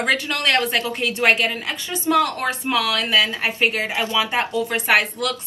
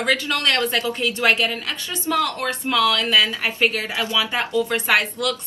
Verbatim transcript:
Originally, I was like, okay, do I get an extra small or small? And then I figured I want that oversized look.